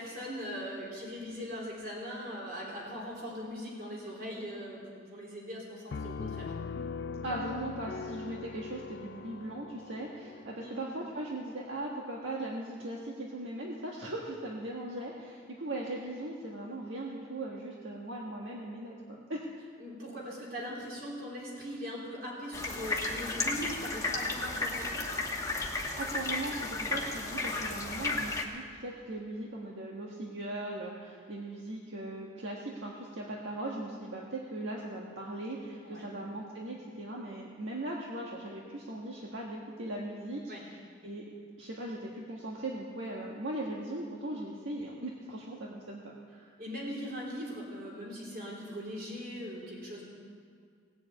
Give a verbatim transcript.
personnes euh, qui révisaient leurs examens euh, avec un grand renfort de musique dans les oreilles euh, pour les aider à se concentrer au contraire. Ah, vraiment pas. Si je mettais quelque chose, c'était du bruit blanc, tu sais. Euh, parce que parfois, tu vois, je me disais, ah, pourquoi pas de la musique classique et tout, mais même ça, je trouve que ça me dérangeait. Du coup, ouais, révision, c'est vraiment rien du tout, euh, juste euh, moi, moi-même et mes notes, quoi. Pourquoi? Parce que tu as l'impression que ton esprit il est un peu happé sur euh, sur les musiques, tu n'arrives pas à te concentrer. Ah, pour le moment, c'est pas ce que je dis, parce que vraiment, je me suis dit, tu sais, toutes les musiques en mode euh, Mossy Girl, euh, les musiques euh, classiques, enfin tout ce qui a pas de paroles, je me suis dit, bah peut-être que là, ça va me parler, que ça Ouais, va m'entraîner, et cetera. Mais même là, tu vois, genre, j'avais plus envie, je sais pas, d'écouter la musique ouais. et je sais pas, j'étais plus concentrée. Donc ouais, heu, moi, les révisions, pourtant, j'ai essayé, hein, mais franchement, ça fonctionne pas. Et même lire un livre, euh, même si c'est un livre léger, euh, quelque chose